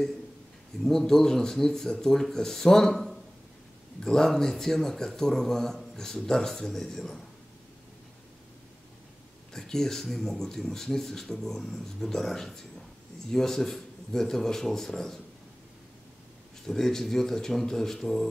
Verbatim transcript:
Ему должен сниться только сон, главная тема которого – государственные дела. Такие сны могут ему сниться, чтобы он взбудоражить его. Иосиф в это вошел сразу, что речь идет о чем-то, что